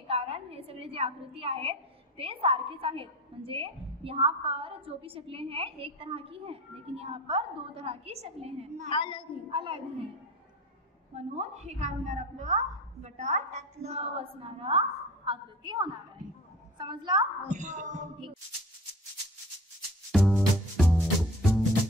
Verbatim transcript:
कारण हे सगळे जे आकृति आहेत ते सारखेच आहेत, म्हणजे यहाँ पर जो भी शक्लें हैं एक तरह की हैं, लेकिन यहाँ पर दो तरह की शक्लें हैं, अलग हैं अलग हैं. म्हणून हे काय होणार आपलं गटात न बसणारा आकृती होणार आहे. समजलं? ठीक.